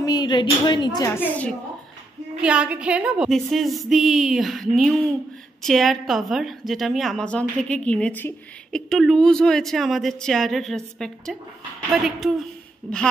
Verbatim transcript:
আমি রেডি হয়ে নিচে আসছি, কি আগে খেয়ে নেবো। This is the new chair cover যেটা আমি অ্যামাজন থেকে কিনেছি। একটু লুজ হয়েছে আমাদের চেয়ারের রেসপেক্টে, বাট একটু